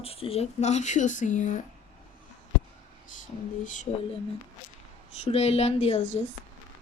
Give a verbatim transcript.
tutacak. Ne yapıyorsun ya? Şimdi şöyle hemen şuraya Lendi yazacağız.